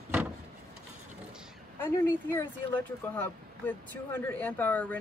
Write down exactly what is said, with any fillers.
Underneath here is the electrical hub with two hundred amp hour